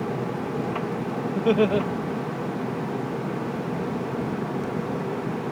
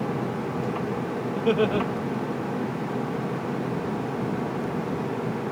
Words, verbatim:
(no speech)